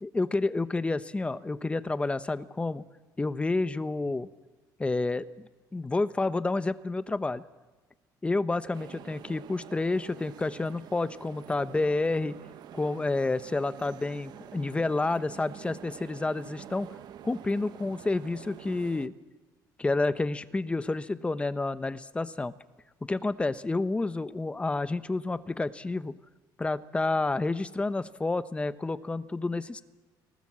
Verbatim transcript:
Eu queria, eu queria assim, ó, eu queria trabalhar, sabe como? Eu vejo, é, vou, fa- vou dar um exemplo do meu trabalho. Eu, basicamente, eu tenho que ir para os trechos, eu tenho que ficar tirando foto de como tá a B R, com- é, se ela tá bem nivelada, sabe? Se as terceirizadas estão cumprindo com o serviço que, que, ela, que a gente pediu, solicitou, né, na, na licitação. O que acontece? Eu uso, o- a gente usa um aplicativo para estar registrando as fotos, né, colocando tudo nesses.